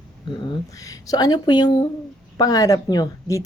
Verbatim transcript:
Mm. So ano po yung pangarap niyo dito